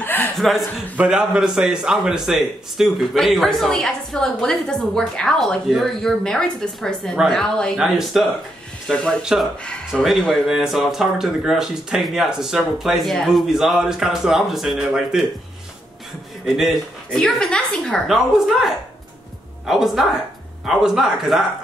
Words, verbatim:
Nice, but I'm gonna say it's, I'm gonna say stupid. But like anyway, personally, so, I just feel like, what if it doesn't work out? Like yeah. you're you're married to this person right. now, like now you're stuck, stuck like Chuck. So anyway, man, so I'm talking to the girl. She's taking me out to several places, yeah. movies, all this kind of stuff. I'm just sitting there like this, and then. So and you're then, finessing her? No, I was not. I was not. I was not, cause I.